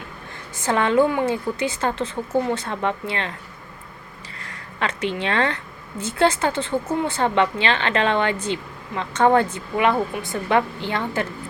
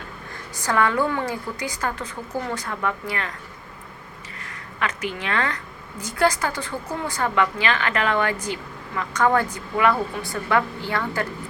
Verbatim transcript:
selalu mengikuti status hukum musababnya. Artinya, jika status hukum musababnya adalah wajib, maka wajib pula hukum sebab yang ter-